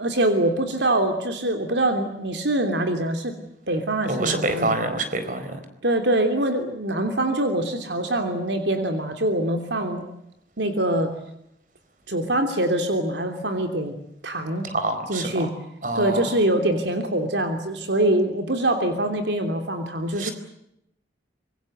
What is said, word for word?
而且我不知道，就是我不知道你是哪里人，是北方还是？我不是北方人，我是北方人。对对，因为南方就我是潮汕那边的嘛，就我们放那个煮番茄的时候，我们还要放一点糖进去，哦、对，就是有点甜口这样子，所以我不知道北方那边有没有放糖，就是。